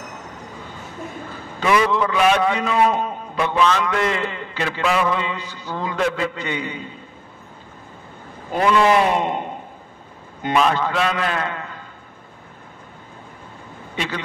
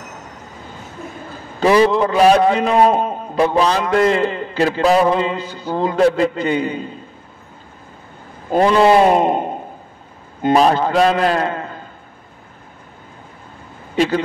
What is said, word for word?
तो प्रहलाद जी नूं भगवान दे कृपा हुई स्कूल दे विच उन्होंने मास्टरां ने एक